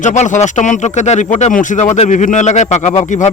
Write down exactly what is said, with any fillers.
রাজ্যপাল স্বরাষ্ট্র মন্ত্রকের রিপোর্টে মুর্শিদাবাদের বিভিন্ন এলাকায় পাকাপাকিভাবে